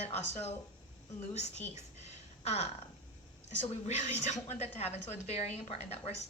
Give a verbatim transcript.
and also loose teeth. Um, so we really don't want that to happen. So it's very important that we're